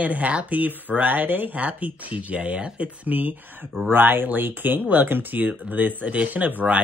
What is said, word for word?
And happy Friday, happy T G I F. It's me, Riley King. Welcome to this edition of Riley